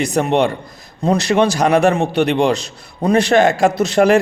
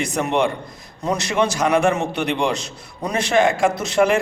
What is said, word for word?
December Munshiganj হানাদার মুক্ত দিবস। উনিশশো একাত্তর সালের